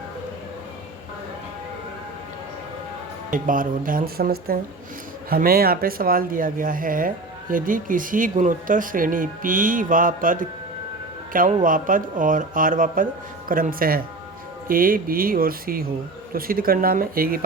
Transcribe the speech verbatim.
एक बार और ध्यान से समझते हैं। हमें यहाँ पे सवाल दिया गया है, यदि किसी गुणोत्तर श्रेणी P व पद Q व पद और R व पद क्रमशः A, B और C हो तो सिद्ध करना हमें A की